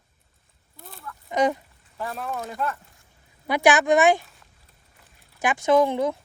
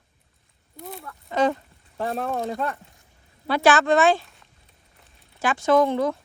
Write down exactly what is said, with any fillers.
เออไปมาออกเลยพ่อมาจับไปไว้จับทรงดู